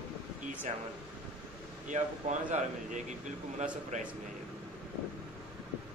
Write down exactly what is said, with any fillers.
ई seven, ये आपको पाँच हज़ार मिल जाएगी, बिल्कुल मुनासिब प्राइस में है।